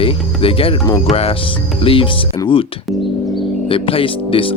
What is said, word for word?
They gathered more grass, leaves and wood. They placed this